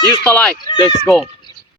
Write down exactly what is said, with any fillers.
Use the light. Let's go.